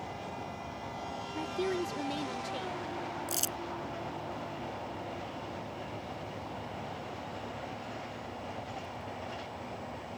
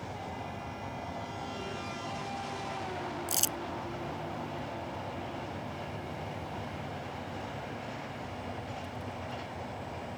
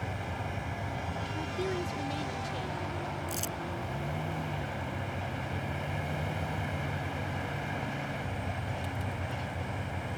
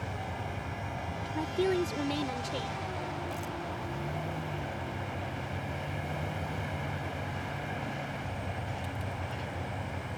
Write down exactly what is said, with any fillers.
My feelings remain unchanged.